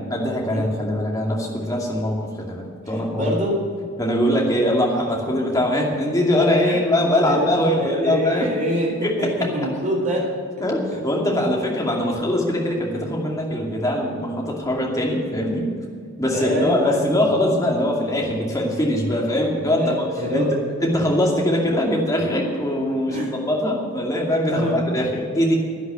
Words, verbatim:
اضحك عليك، خلي بالك انا نفس كنت نفس الموقف، خلي بالك برضه كانوا بيقول لك ايه، يلا يا محمد خد البتاع ايه من دي دي وانا ايه بقى بلعب قوي. ايه المخلوط ده؟ وانت على فكره بعد ما تخلص كده كده كانت بتاخد منك البتاع المحطه تتحرك تاني، فاهمني؟ بس اللي هو بس اللي هو خلاص بقى اللي هو في الاخر بتفنش بقى، فاهم؟ اللي هو انت انت انت خلصت كده كده جبت اخرك ومش مظبطها، ولا ايه بقى بتاخد في الاخر ايه دي